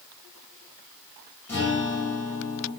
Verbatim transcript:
(no speech)